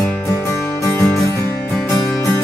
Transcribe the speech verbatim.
(no speech)